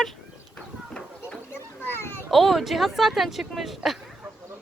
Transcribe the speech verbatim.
Oo, Cihat zaten çıkmış.